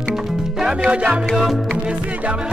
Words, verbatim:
Jamio, jamio, esi jamio.